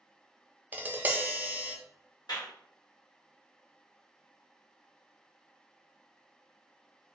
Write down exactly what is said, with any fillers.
(no speech)